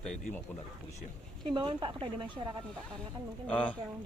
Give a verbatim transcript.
T N I maupun dari kepolisian. Himbauan Pak kepada masyarakat nih Pak, karena kan mungkin banyak uh, yang